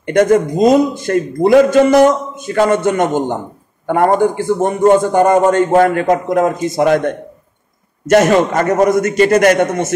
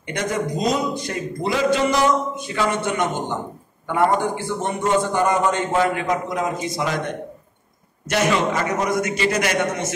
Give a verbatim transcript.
এটা যে ভুল, সেই ভুলের জন্য শেখানোর জন্য বললাম। কারণ আমাদের কিছু বন্ধু আছে, তারা আবার এই বয়ান রেকর্ড করে আবার কি ছড়ায় দেয়। যাই হোক, আগে পরে যদি কেটে দেয় তা তো